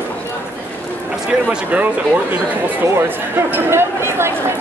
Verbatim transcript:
I'm scared of a bunch of girls at work. There's a couple stores. Nobody likes